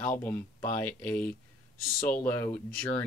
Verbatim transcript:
album by a solo Journey